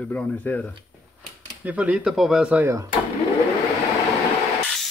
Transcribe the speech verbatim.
Hur bra ni ser det. Ni får lita på vad jag säger.